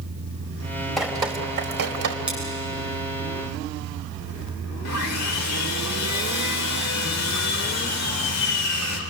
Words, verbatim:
(no speech)